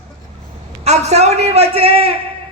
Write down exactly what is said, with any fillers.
આપ સૌની વચ્ચે